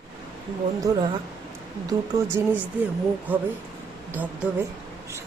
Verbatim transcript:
বন্ধুরা, দুটো জিনিস দিয়ে মুখ হবে ধবধবে